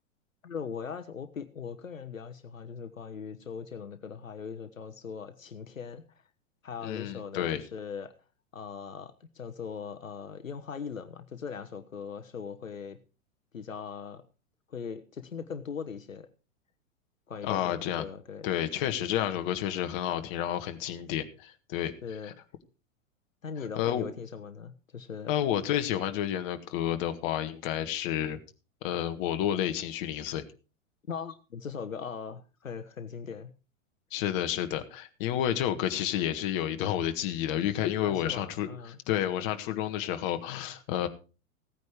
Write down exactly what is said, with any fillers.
是我要我比我个人比较喜欢就是关于周杰伦的歌的话，有一首叫做《晴天》，还有一嗯，首呢就对，是呃叫做呃《烟花易冷》嘛，就这两首歌是我会比较会就听的更多的一些关于周杰啊，这样，伦的歌，对，对，确实这两首歌确实很好听，然后很经典。对，是。那你的话，呃，我你会听什么呢？就是呃，我最喜欢周杰伦的歌的话，应该是呃《我落泪情绪零碎》。哦，这首歌哦，很很经典，是的，是的，因为这首歌其实也是有一段我的记忆的。预开，因为我是吗？上初，嗯。对，我上初中的时候，呃。